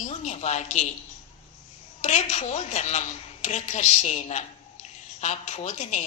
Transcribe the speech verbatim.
ಅನ್ಯೋನ್ಯವಾಗಿ ಪ್ರಬೋಧನಂ ಪ್ರಕರ್ಷೇಣ ಆ ಬೋಧನೆ